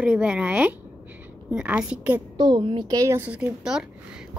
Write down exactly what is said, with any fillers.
Rivera, ¿eh? Así que tú, mi querido suscriptor,